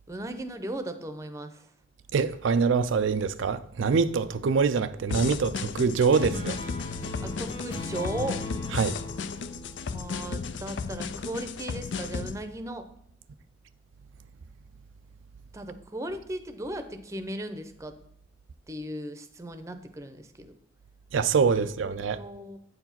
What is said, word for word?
うなぎの量だと思います。え、ファイナルアンサーでいいんですか？波と特盛りじゃなくて波と特上ですよ。あ、特上。はい。あー、だったらクオリティですか？じゃあうなぎの、ただクオリティってどうやって決めるんですかっていう質問になってくるんですけど。いや、そうですよね。